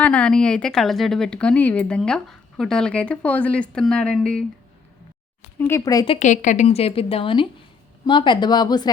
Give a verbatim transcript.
మా నాని అయితే కళ్ళజోడు పెట్టుకొని ఈ విధంగా ఫోటోలకైతే పోజులు ఇస్తున్నాడండి. ఇంక ఇప్పుడైతే కేక్ కటింగ్ చేపిద్దామని మా పెద్ద బాబు